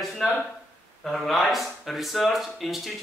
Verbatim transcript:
National Rice Research Institute